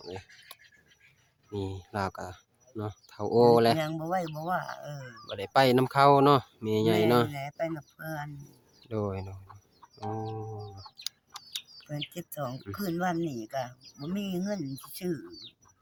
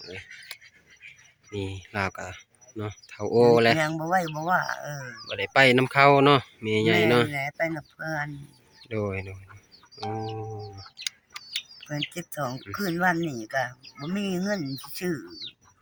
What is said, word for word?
นี่นี่ลากะเนาะเฒ่าโอแหละยังบ่ไหวบ่ว่าเออบ่ได้ไปนำเขาเนาะแม่ใหญ่เนาะแหละไปนำเพิ่นโดยโดยโอ้เพิ่นสิบสองคืนวันนี้ก็บ่มีเงินซื้อ